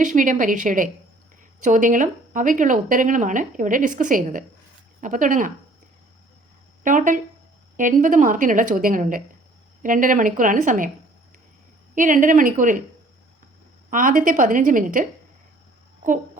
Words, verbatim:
English medium പരീക്ഷയുടെ ചോദ്യങ്ങളും അവയ്ക്കുള്ള ഉത്തരങ്ങളുമാണ് ഇവിടെ ഡിസ്കസ് ചെയ്യുന്നത്. അപ്പോൾ തുടങ്ങാം. ടോട്ടൽ എൺപത് മാർക്കിനുള്ള ചോദ്യങ്ങളുണ്ട്. രണ്ടര മണിക്കൂറാണ് സമയം. ഈ രണ്ടര മണിക്കൂറിൽ ആദ്യത്തെ പതിനഞ്ച് മിനിറ്റ്